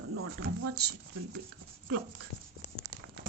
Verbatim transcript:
not a watch, it will be a clock.